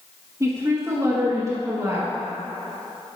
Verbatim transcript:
He threw the letter into her lap.